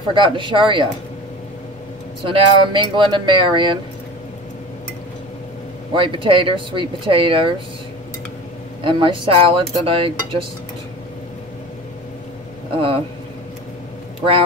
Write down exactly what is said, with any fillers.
Forgot to show you. So now I'm mingling and marrying white potatoes, sweet potatoes, and my salad that I just uh, ground.